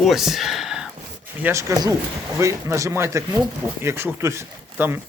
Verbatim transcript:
Ось, я ж кажу, ви нажимаєте кнопку, якщо хтось там